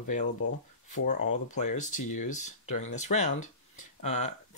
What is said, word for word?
available for all the players to use during this round. Uh,